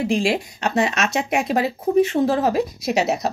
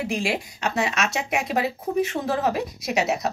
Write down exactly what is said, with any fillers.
দিলে আপনার আচারটা একেবারে খুবই সুন্দর হবে সেটা দেখাবো।